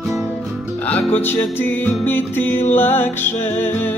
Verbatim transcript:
Ako će ti biti lakše